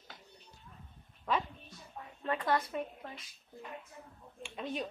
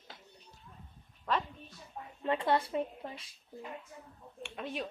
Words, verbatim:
What? My classmate pushed me. Are you